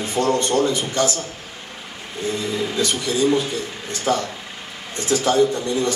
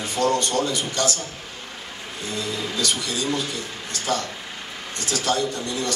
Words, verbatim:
el Foro Sol en su casa. Eh, le sugerimos que esta, este estadio también iba a